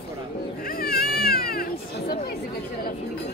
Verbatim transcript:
Non so mai se piacerà la funitura.